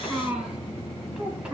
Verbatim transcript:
hai